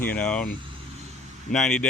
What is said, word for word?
you know, and ninety days